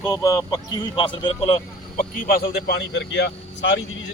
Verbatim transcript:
ਪੱਕੀ ਹੋਈ ਫਸਲ ਬਿਲਕੁਲ ਪੱਕੀ ਫਸਲ ਤੇ ਪਾਣੀ ਫਿਰ ਗਿਆ ਸਾਰੀ ਦੀ ਵੀ